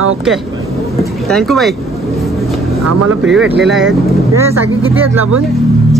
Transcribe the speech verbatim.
Okay thank you बाई, आम्हाला free भेटलेला आहे. हे साकी किती आहेत आपण?